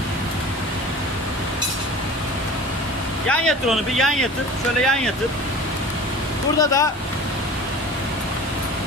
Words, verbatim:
Yan yatır onu bir yan yatır. Şöyle yan yatır. Burada da